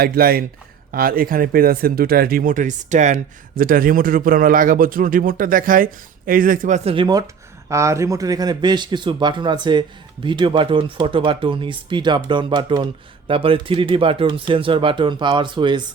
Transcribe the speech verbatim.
Guideline, আর এখানে পেয়ে যাচ্ছেন দুটা রিমোটের স্ট্যান্ড, যেটা রিমোটের উপর আমরা লাগাবো। চলুন রিমোটটা দেখাই। এই যে দেখতে পাচ্ছেন রিমোট, আর রিমোটের এখানে বেশ কিছু বাটন আছে, video button, photo button, speed up down button, তারপরে three D button, sensor button, পাওয়ার সুইচ,